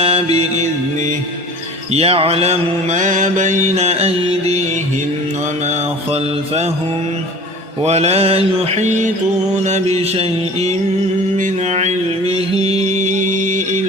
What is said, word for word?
بإذنه يعلم ما بين أيديهم وما خلفهم ولا يحيطون بشيء من علمه